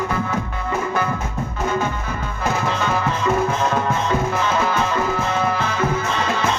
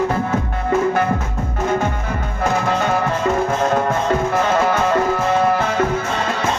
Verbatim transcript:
(no speech)